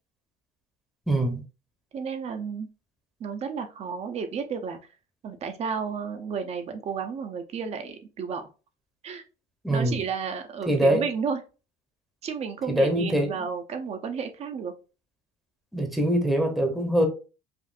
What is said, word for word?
Ừm. Thế nên là nó rất là khó để biết được là, ờ, tại sao, ơ, người này vẫn cố gắng mà người kia lại từ bỏ. Nó Ừm, chỉ là ở thì phía đấy mình thôi, chứ mình thì không thể đấy như nhìn thế vào các mối quan hệ khác được. đấy, chính vì thế mà tớ cũng hơi